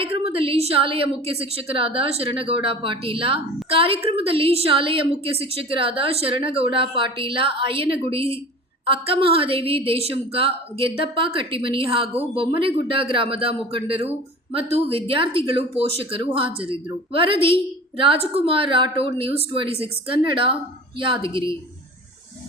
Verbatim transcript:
ಕಾರ್ಯಕ್ರಮದಲ್ಲಿ ಶಾಲೆಯ ಮುಖ್ಯ ಶಿಕ್ಷಕರಾದ ಶರಣಗೌಡ ಪಾಟೀಲ ಕಾರ್ಯಕ್ರಮದಲ್ಲಿ ಶಾಲೆಯ ಮುಖ್ಯ ಶಿಕ್ಷಕರಾದ ಶರಣಗೌಡ ಪಾಟೀಲ ಅಯ್ಯನಗುಡಿ, ಅಕ್ಕಮಹಾದೇವಿ ದೇಶಮುಖ, ಗೆದ್ದಪ್ಪ ಕಟ್ಟಿಮನಿ ಹಾಗೂ ಬೊಮ್ಮನೆಗುಡ್ಡ ಗ್ರಾಮದ ಮುಖಂಡರು ಮತ್ತು ವಿದ್ಯಾರ್ಥಿಗಳು, ಪೋಷಕರು ಹಾಜರಿದ್ದರು. ವರದಿ Rajkumar Rathod, news twenty six Kannada, Yadgir.